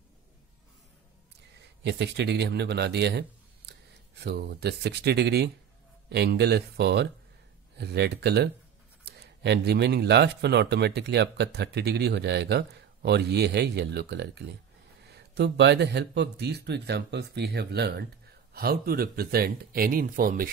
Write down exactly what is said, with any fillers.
ये sixty degree हमने बना दिया है। So the sixty degree angle is for red colour and remaining last one automatically आपका थर्टी डिग्री हो जाएगा और ये है येलो कलर के लिए। तो by the help of these two examples we have learned how to represent any information